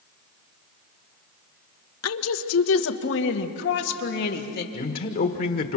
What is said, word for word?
I'm just too disappointed and cross for anything. You intend opening the